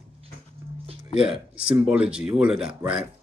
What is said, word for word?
yeah, symbology, all of that, right?